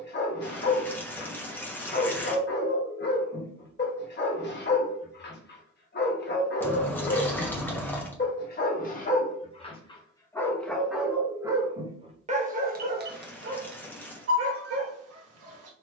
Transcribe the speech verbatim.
(no speech)